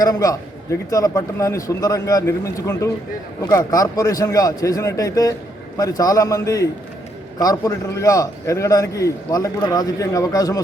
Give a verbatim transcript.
నగరంగా జగిత్యాల పట్టణాన్ని సుందరంగా నిర్మించుకుంటూ ఒక కార్పొరేషన్గా చేసినట్టయితే మరి చాలామంది కార్పొరేటర్లుగా ఎదగడానికి వాళ్ళకు కూడా రాజకీయంగా అవకాశం